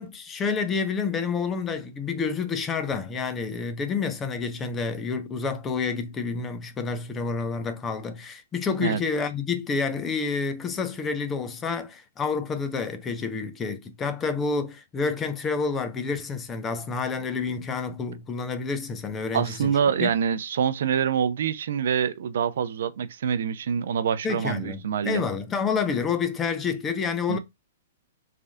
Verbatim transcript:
şöyle diyebilirim. Benim oğlum da bir gözü dışarıda. Yani e, dedim ya sana geçen de yurt, uzak doğuya gitti bilmem şu kadar süre oralarda kaldı. Birçok ülke Evet. yani gitti. Yani e, kısa süreli de olsa Avrupa'da da epeyce bir ülke gitti. Hatta bu work and travel var bilirsin sen de. Aslında halen öyle bir imkanı kul- kullanabilirsin sen öğrencisin Aslında çünkü. yani son senelerim olduğu için ve daha fazla uzatmak istemediğim için ona başvuramam büyük Pekala. ihtimalle. Eyvallah. Tamam olabilir. O bir tercihtir. Yani Hı. onu